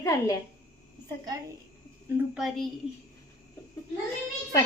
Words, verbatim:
खाल्ल्या सकाळी दुपारी